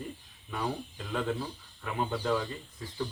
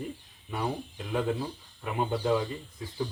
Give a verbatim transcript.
ನಾವು ಎಲ್ಲದನ್ನು ಕ್ರಮಬದ್ಧವಾಗಿ ಶಿಸ್ತು